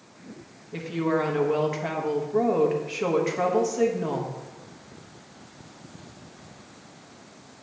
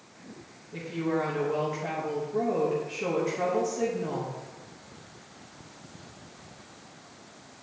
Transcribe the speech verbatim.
If you are on a well-traveled road, show a trouble signal.